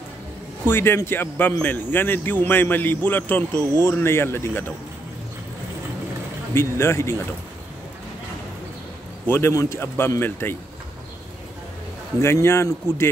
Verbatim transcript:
kuy dem ci ab bàmmeel nga ne diw may ma lii bu la tontoo wóor na yàlla di nga daw billaahi di nga daw boo demoon ci ab bàmmeel tey nga ñaan ku dee